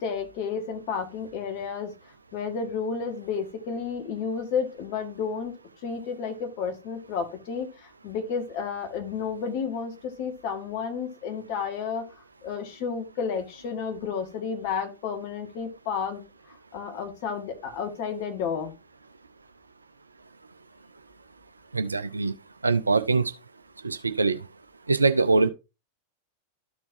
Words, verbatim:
staircase and parking areas where the rule is basically use it but don't treat it like your personal property, because uh, nobody wants to see someone's entire uh, shoe collection or grocery bag permanently parked uh, outside outside their door. Exactly. And parking specifically is like the Olympic